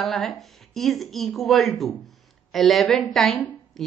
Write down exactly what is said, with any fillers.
निकालना है, is equal to eleven time